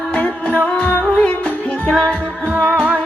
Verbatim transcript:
เล็กน้อยให้กลายเป็นพลอย